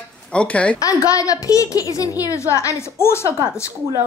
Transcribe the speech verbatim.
Okay. And guys, my P kit is in here as well, and it's also got the school logo.